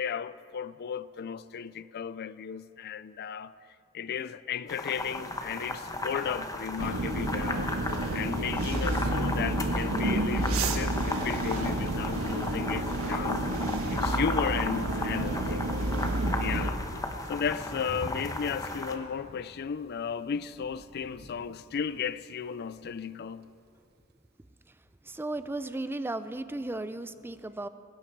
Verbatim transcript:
out for both the nostalgical values and uh, it is entertaining and it's hold up remarkably well and making us so that we can really visit it repeatedly without losing its charm, its humor and its energy. Yeah. So that's uh, made me ask you one more question. Uh, which show's theme song still gets you nostalgical? So it was really lovely to hear you speak about